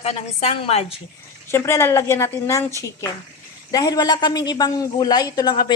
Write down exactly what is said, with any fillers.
ng isang Maggi. Siyempre, lalagyan natin ng chicken. Dahil wala kaming ibang gulay, ito lang available.